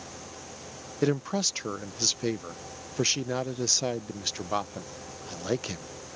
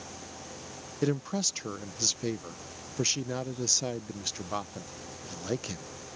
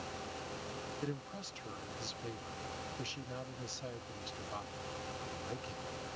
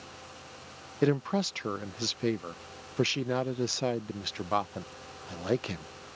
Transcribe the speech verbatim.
It impressed her in his favor, for she nodded aside to Mister Boffin. "I like him.